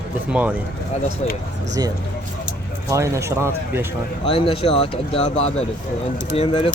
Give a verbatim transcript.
بثمانية. هذا صيد. زين. هاي نشرات بيش هاي؟ هاي النشرات عندها أربعة بلف وعند اثنين بلف